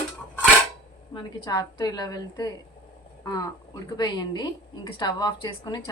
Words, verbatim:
మనకి చాకుతో ఇలా వెళ్తే ఉడికిపోయండి. ఇంక స్టవ్ ఆఫ్ చేసుకుని